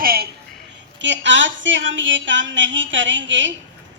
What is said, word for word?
है कि आज से हम ये काम नहीं करेंगे